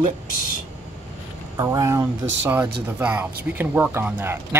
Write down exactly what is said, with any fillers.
lips around the sides of the valves. We can work on that. Now